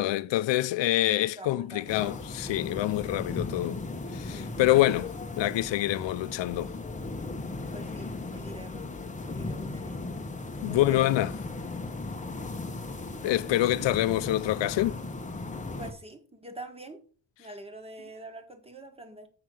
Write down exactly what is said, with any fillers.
Entonces eh, es complicado, sí, va muy rápido todo. Pero bueno, aquí seguiremos luchando. Pues sí, seguiremos, seguiremos. Bueno, Ana, espero que charlemos en otra ocasión. Pues sí, yo también. Me alegro de, de hablar contigo y de aprender.